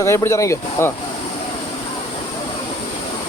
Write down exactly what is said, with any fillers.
കൈ പിടിച്ചിറങ്ങിക്കോ. ആ